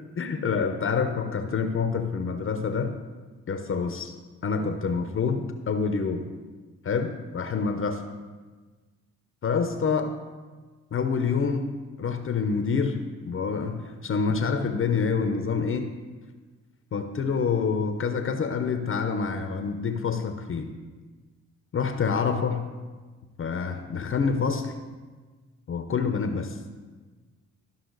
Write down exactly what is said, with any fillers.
لا انت عارف فكرتني بموقف في المدرسة ده. يس بص، انا كنت المفروض اول يوم حلو رايح المدرسة. فيا اسطى، اول يوم رحت للمدير بقول- عشان مش عارف الدنيا ايه والنظام ايه. فقلت له كذا كذا، قال لي تعالى معايا وهنديك فصلك فيه. رحت يا عرفة، فدخلني فصل هو كله بنات بس.